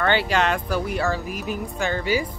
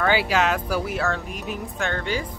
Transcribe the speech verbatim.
All right guys, so we are leaving service.